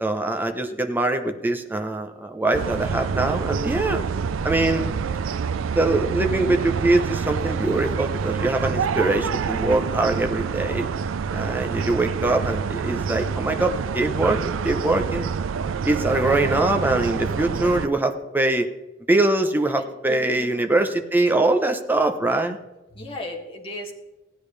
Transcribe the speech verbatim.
So I, I just get married with this uh, uh, wife that I have now, and yeah, I mean, the living with your kids is something beautiful because you have an inspiration to work hard every day. Uh, you, you wake up and it's like, oh my god, keep working, keep working. Kids are growing up, and in the future you will have to pay bills, you will have to pay university, all that stuff, right? Yeah, it, it is.